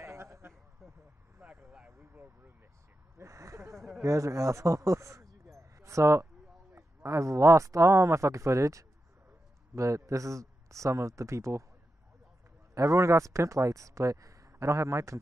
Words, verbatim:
not gonna lie, we will ruin this shit. You guys are assholes. So, I've lost all my fucking footage, but this is some of the people. Everyone got pimp lights, but I don't have my pimp